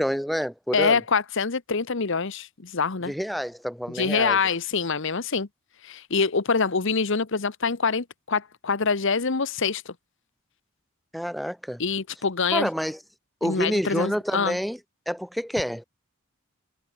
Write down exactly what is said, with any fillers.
milhões, né, por É, ano? quatrocentos e trinta milhões. Bizarro, De né? reais, tá falando De em reais. reais, sim, mas mesmo assim. E, o, por exemplo, o Vini Júnior, por exemplo, tá em quarenta, quadragésimo sexto. Caraca. E, tipo, ganha Cara, mas o em média Vini trezentos. Júnior Ah, também é porque quer.